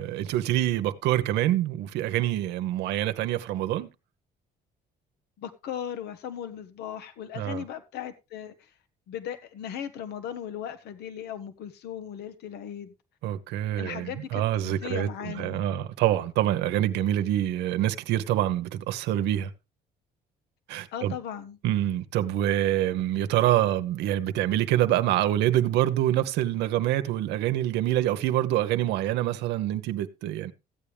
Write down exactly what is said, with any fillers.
أنتِ قُلتِ لي بكّار كمان وفي أغاني معيّنة تانية في رمضان؟ بكّار وعصام والمصباح والأغاني آه. بقى بتاعة بدا نهاية رمضان والوقفة دي اللي هي أم كلثوم وليلة العيد، أوكي، الحاجات دي كانت آه أساسية الذكريات ال معانا. آه طبعًا، طبعًا الأغاني الجميلة دي ناس كتير طبعًا بتتأثّر بيها. آه طَب طبعًا. إمم، طَب وآمم يا ترى ب يعني بتعملي كده بقى مع أولادِك برضه نفْس النغمات والأغاني الجميلة دي، أو في برضه أغاني معيّنة مثلًا أنتِ بت يعني